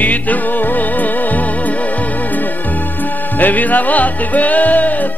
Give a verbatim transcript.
Виноваты в